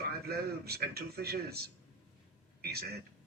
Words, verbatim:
"Five loaves and two fishes," he said.